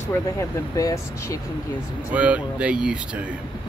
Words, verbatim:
Where they have the best chicken gizzards well, in the world. They used to.